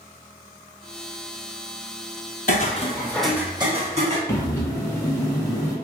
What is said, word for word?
(no speech)